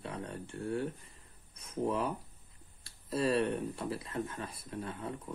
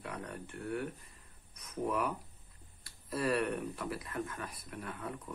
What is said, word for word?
على deux fois بطبيعة الحال حنا حسبناها